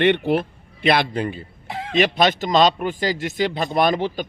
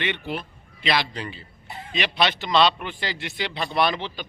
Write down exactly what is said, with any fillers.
शरीर को त्याग देंगे। ये फर्स्ट महापुरुष है जिसे भगवान बुद्ध